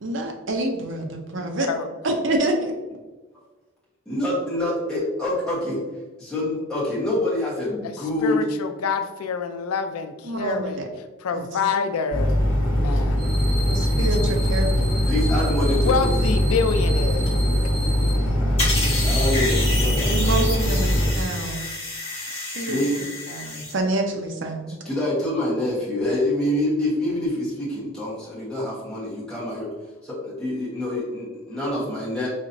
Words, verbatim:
Not a brother prophet. Not, not, a, okay, so, okay, nobody has a, a good... spiritual, God-fearing, loving, caring, oh, provider. A spiritual character. Please add money to wealthy this. Billionaire. Emotionally sound. Financially sound. Today I told my nephew, eh, even, if, even if you speak in tongues and you don't have money, you can't marry. So, you, you know, none of my nephews.